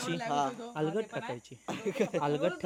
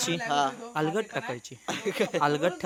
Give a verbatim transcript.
हा अलगट टाकायची अलगट